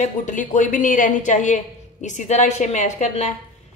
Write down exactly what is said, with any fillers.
गुठली कोई भी नहीं रहनी चाहिए। इसी तरह इसे मैश करना है।